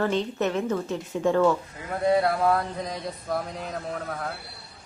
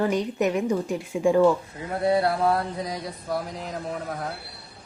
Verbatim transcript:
ನೀಡುತ್ತೇವೆಂದು ತಿಳಿಸಿದರು. ಶ್ರೀಮತೆ ರಾಮಾಂಜನೇಯ ಸ್ವಾಮಿನೇ ನಮೋ ನಮಃ.